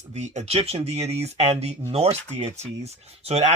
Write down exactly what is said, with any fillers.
the Egyptian deities and the Norse deities. So it